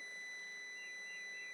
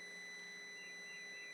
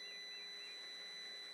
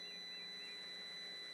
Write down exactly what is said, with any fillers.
(no speech)